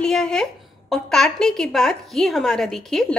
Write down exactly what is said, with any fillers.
लिया है और काटने के बाद ये हमारा देखिए